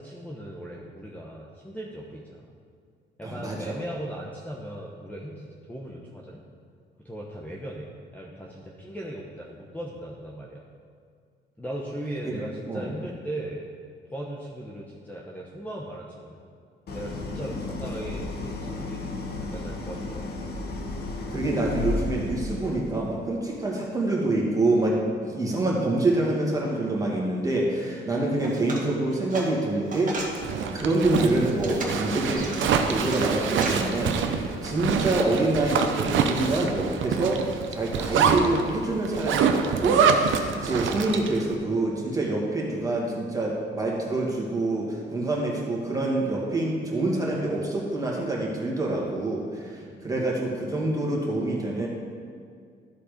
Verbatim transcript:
친구는 원래 우리가 힘들 때 옆에 있잖아. 약간 아, 매매하거나 안 친하면 우리가 힘들 때 도움을 요청하잖아. 보통 다 외면해. 아니면 다 진짜 핑계대고 못 도와준다는 말이야. 나도 주위에 내가 진짜 어. 힘들 때 도와준 친구들은 진짜 약간 내가 속마음 말한 친구들. 내가 진짜로 간단하게 맨날 도와주더라고. 그게 나 요즘에 뉴스 보니까 막 끔찍한 사건들도 있고 막 이상한 범죄를 하는 사람들도 막 있는데 나는 그냥 개인적으로 생각이 드는데 그런 분들은 뭐 진짜 어린 나이 친구들이나 옆에서 자기 가이드를 해주는 사람이 성인이 돼서도 진짜 옆에 누가 진짜 말 들어주고 공감해주고 그런 옆에 좋은 사람이 없었구나 생각이 들더라고. 그래가지고 그 정도로 도움이 되는